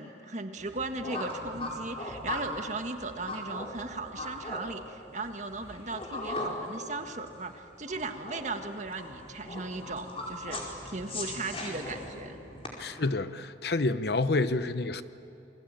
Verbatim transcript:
很直观的这个冲击。然后有的时候你走到那种很好的商场里，然后你又能闻到特别好闻的香水味儿，就这两个味道就会让你产生一种就是贫富差距的感觉。是的，它里描绘就是那个